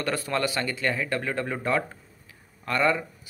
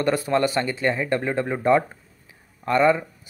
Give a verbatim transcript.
अगोदरच तुम्हाला सांगितले आहे W W dot R R